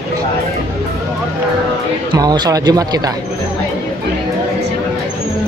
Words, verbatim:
Mau sholat Jumat kita.